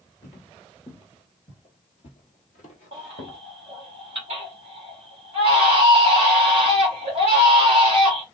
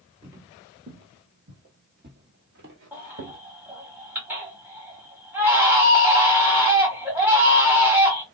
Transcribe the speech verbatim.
(no speech)